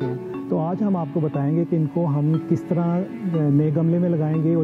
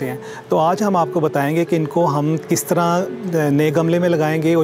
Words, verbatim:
हैं। तो आज हम आपको बताएंगे कि इनको हम किस तरह नए गमले में लगाएंगे